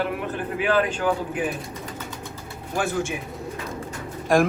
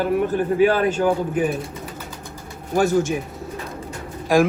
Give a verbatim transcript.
مخلف بياري شواطب وزوجين.